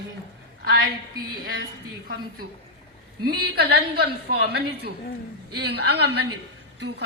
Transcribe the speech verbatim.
I P S T come to me ka London for many to in anga mani to